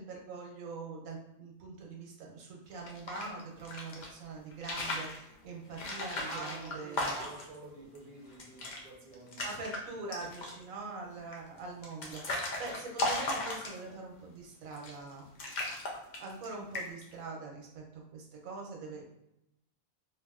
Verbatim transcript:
Bergoglio dal punto di vista sul piano umano, che trovo una persona di grande empatia, di grande apertura, dici, no? al, al mondo. Beh, secondo me questo deve fare un po' di strada, ancora un po' di strada rispetto a queste cose, deve